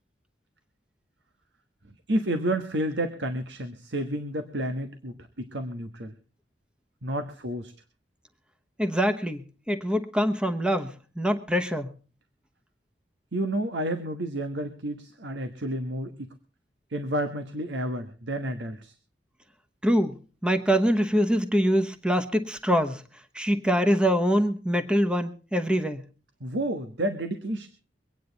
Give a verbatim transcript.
If everyone felt that connection, saving the planet would become neutral, not forced. Exactly. It would come from love, not pressure. You know, I have noticed younger kids are actually more eco- environmentally aware than adults. True, my cousin refuses to use plastic straws. She carries her own metal one everywhere. Whoa, that dedication!